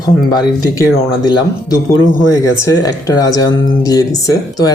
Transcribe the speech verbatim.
এখন বাড়ির দিকে রওনা দিলাম। দুপুরও হয়ে গেছে, একটা আজান দিয়ে দিছে। তো